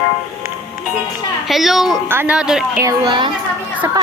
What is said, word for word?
Hello, another Ewa. Sa pa